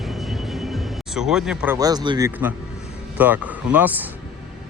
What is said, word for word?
Сьогодні привезли вікна. Так, у нас